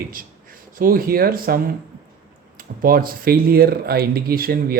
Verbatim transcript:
So here some parts failure uh, indication we